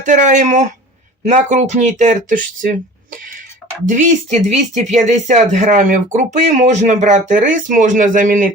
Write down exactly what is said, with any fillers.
Натираємо на крупній тертушці. двісті - двісті п'ятдесят грамів крупи, можна брати рис, можна замінити